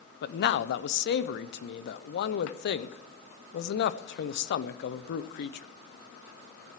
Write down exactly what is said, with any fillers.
But now that was savory to me that one would think was enough to turn the stomach of a brute creature.